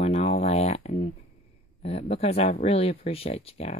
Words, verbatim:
and all that, and uh, because I really appreciate you guys.